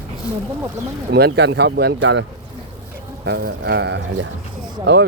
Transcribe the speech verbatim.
เหมือนกันหมดแล้วมั้งเหมือนกันครับเหมือนกันอ่าอ่าโอ้ย